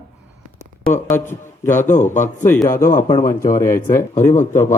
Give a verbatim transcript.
जाधव बागसई जाधव आपण मंचावर यायचंय. हरिभक्त